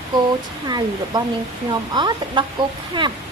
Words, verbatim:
cô chai rồi bao nhiêu nhóm ó tự đọc cô khám